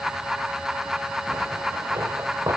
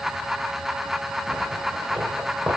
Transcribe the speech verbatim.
(no speech)